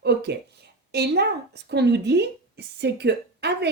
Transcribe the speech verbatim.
Ok. Et là, ce qu'on nous dit, c'est qu'avec